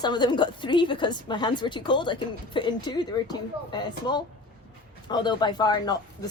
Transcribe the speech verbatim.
Some of them got three because my hands were too cold. I couldn't put in two, they were too uh, small. Although by far not the